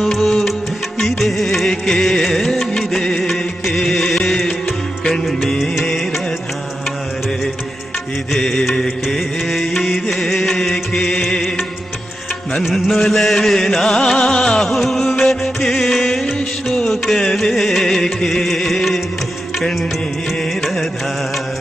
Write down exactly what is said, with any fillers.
ಇದೇಕೆ ಇದೇಕೆ ಕಣ್ಣೀರ ಧಾರೆ ಇದೇಕೆ ಇದೇಕೆ ನನ್ನೊಲವಿನ ಹೂವೆ ಈ ಶೋಕವೇಕೆ ಕಣ್ಣೀರ ಧಾರೆ